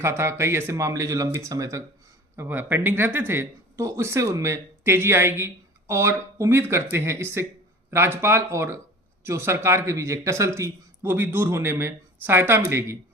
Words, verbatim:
था, कई ऐसे मामले जो लंबित समय तक पेंडिंग रहते थे, तो उससे उनमें तेजी आएगी और उम्मीद करते हैं इससे राज्यपाल और जो सरकार के बीच एक टसल थी वो भी दूर होने में सहायता मिलेगी।